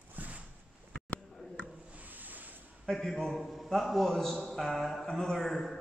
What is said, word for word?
Hi people, that was uh, another